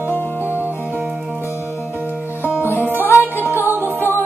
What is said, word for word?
(no speech)